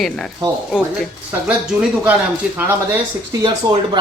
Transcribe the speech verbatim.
येणार. हो, ओके. सगळ्यात जुनी दुकान आहे आमची ठाण्यामध्ये, सिक्स्टी इयर्स ओल्ड